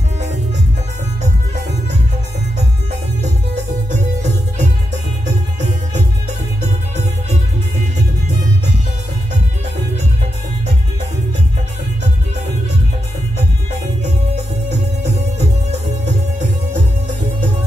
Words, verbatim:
(no speech)